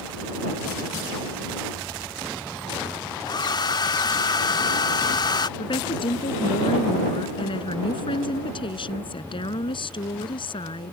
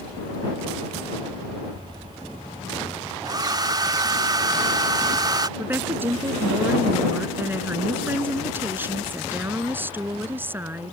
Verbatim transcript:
Rebecca dimpled more and more, and at her new friend's invitation sat down on a stool at his side